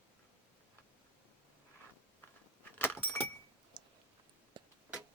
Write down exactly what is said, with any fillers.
(no speech)